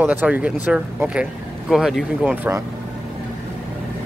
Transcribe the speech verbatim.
Oh, that's all you're getting, sir? Okay. Go ahead, you can go in front.